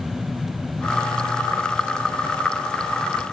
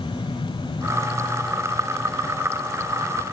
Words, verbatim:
(no speech)